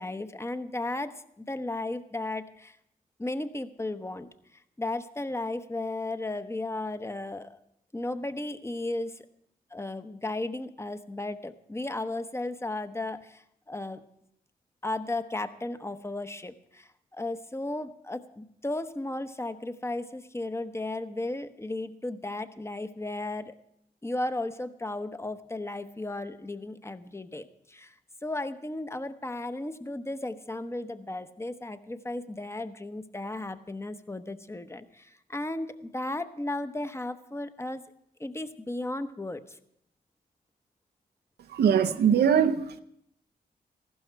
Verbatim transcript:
life, and that's the life that many people want. That's the life where uh, we are uh, nobody is uh, guiding us, but we ourselves are the uh, are the captain of our ship. Uh, so uh, those small sacrifices here or there will lead to that life where you are also proud of the life you are living every day. So I think our parents do this example the best. They sacrifice their dreams, their happiness for the children. And that love they have for us, it is beyond words. Yes, their